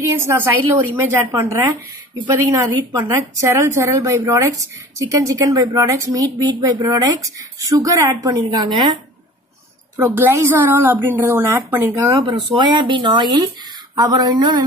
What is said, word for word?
நான் சைடுல ஒரு இமேஜ் ஆட் பண்றேன். இப்போதைக்கு நான் ரீட் பண்றேன். Cereal cereal by products, chicken chicken by products, meet meet by products, sugar add பண்ணிருக்காங்க. அப்புறம் கிளைசரால் அப்படின்றது ஒன்று ஆட் பண்ணிருக்காங்க. அப்புறம் சோயாபீன் ஆயில், அப்புறம் இன்னொன்னு